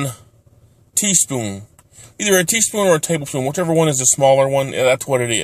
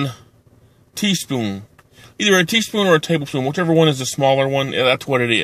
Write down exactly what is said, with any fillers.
teaspoon. Either a teaspoon or a tablespoon, whichever one is the smaller one, that's what it is.